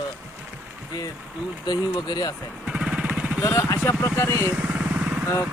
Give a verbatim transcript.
जे दूध दही वगैरे असेल. तर अशा प्रकारे